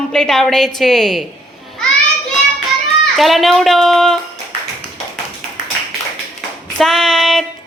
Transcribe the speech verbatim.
Complete આવડે છે? ચાલો નવડો સાત